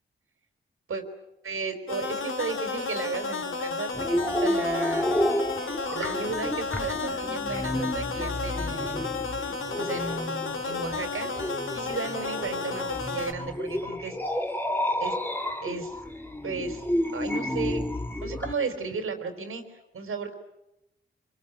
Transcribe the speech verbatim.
Pues, o es que está difícil que la hagas en tu casa, pues la la ayuda que hacen las tortillas tan grandotas que hacen en, pues en, en Oaxaca, sí sí saben muy diferente a una tortilla grande, porque como que es, es, es, pues, ay, no sé, no sé cómo describirla, pero tiene un sabor